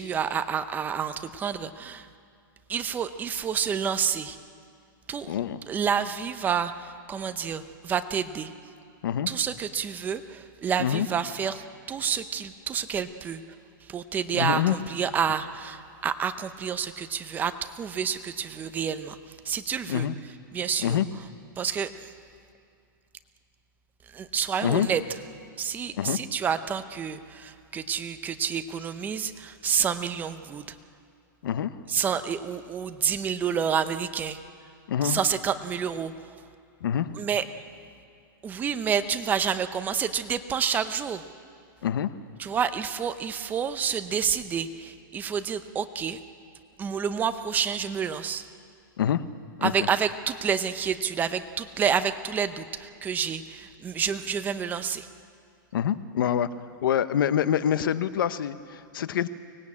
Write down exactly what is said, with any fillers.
à, à, à entreprendre, il faut, il faut se lancer. Tout, mmh. La vie va, comment dire, va t'aider. Mmh. Tout ce que tu veux, la mmh. vie va faire tout ce qu'il, tout ce qu'elle peut pour t'aider mmh. à accomplir, à, à accomplir ce que tu veux, à trouver ce que tu veux réellement. Si tu le veux, mmh. bien sûr. Mmh. Parce que, soyons mmh. honnêtes, si, mmh. si tu attends que, que, tu, que tu économises cent millions de gouttes, mmh. cent, et, ou, ou dix mille dollars américains, mmh. cent cinquante mille euros, mmh. mais oui, mais tu ne vas jamais commencer, tu dépenses chaque jour. Mmh. Tu vois, il faut, il faut se décider. Il faut dire, ok, le mois prochain, je me lance. Mmh. Avec, avec toutes les inquiétudes, avec, toutes les, avec tous les doutes que j'ai, je, je vais me lancer. Mmh. Ouais, ouais. Ouais, mais, mais, mais, mais ces doutes-là, c'est, c'est très...